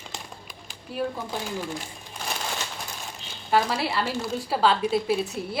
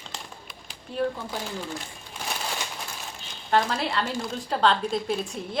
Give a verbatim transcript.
Pure কোম্পানির noodles. তার মানে আমি নুডলসটা বাদ দিতে পেরেছি।